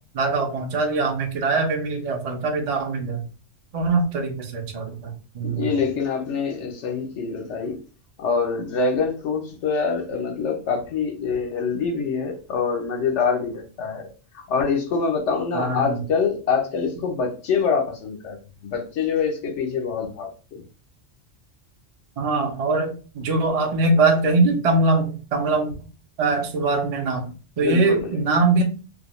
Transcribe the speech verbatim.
लागा पहुंचा दिया, हमें किराया भी मिल गया, फल का भी दाम मिल गया, दोनों तरीके से अच्छा होता है। जी, लेकिन आपने सही चीज़ बताई। और ड्रैगन फ्रूट्स तो यार मतलब काफ़ी हेल्दी भी है और मज़ेदार भी लगता है। और इसको मैं बताऊँ ना, हाँ आजकल आजकल इसको बच्चे बड़ा पसंद कर रहे हैं, बच्चे जो है इसके पीछे बहुत भागते हैं। हाँ। और जो आपने एक बात कही ना, कमलम, कमलम, अ, शुरुआत में नाम, तो ये बिल्कुल। नाम भी